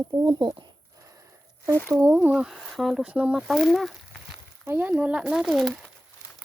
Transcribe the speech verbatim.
puno. Ito, halos namatay na. Ayan, wala na rin.